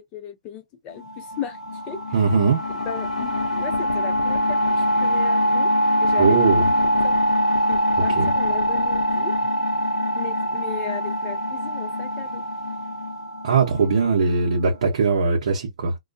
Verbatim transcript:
quel est le pays qui t'a le plus marqué? Mm-hmm. Ben, moi, c'était la première fois que je prenais l'avion et j'avais oh. de partir okay. en Indonésie, mais, mais avec ma cousine en sac à dos. Ah, trop bien, les, les backpackers euh, classiques, quoi.